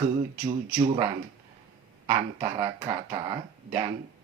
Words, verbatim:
kejujuran antara kata dan